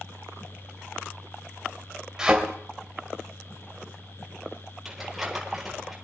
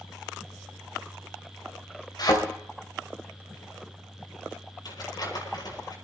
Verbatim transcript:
(no speech)